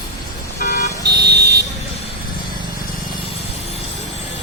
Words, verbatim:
(no speech)